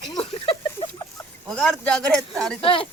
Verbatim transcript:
Wag art jagret tari to.